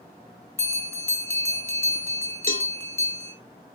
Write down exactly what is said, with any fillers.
(no speech)